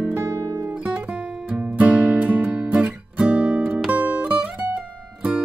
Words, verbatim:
(no speech)